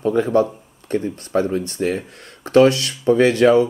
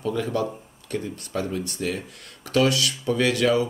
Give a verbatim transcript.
w ogóle chyba kiedy Spider-Man istnieje, ktoś powiedział,